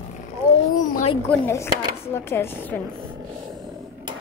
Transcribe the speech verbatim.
Oh my goodness, guys, look at this one.